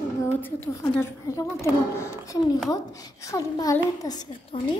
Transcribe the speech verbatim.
והוציא אותו חדש, והיום אתם הולכים לראות איך אני מעלה את הסרטונים